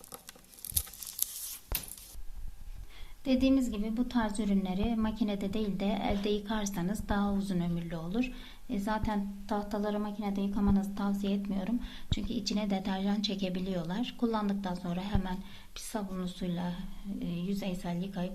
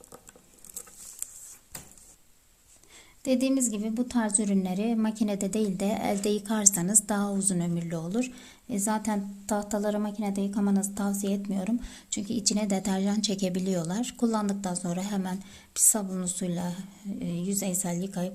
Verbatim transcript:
Dediğimiz gibi bu tarz ürünleri makinede değil de elde yıkarsanız daha uzun ömürlü olur. E zaten tahtaları makinede yıkamanızı tavsiye etmiyorum. Çünkü içine deterjan çekebiliyorlar. Kullandıktan sonra hemen bir sabunlu suyla e, yüzeysel yıkayıp